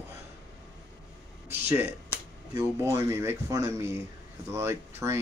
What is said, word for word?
shit. People bully me, make fun of me, because I like trains.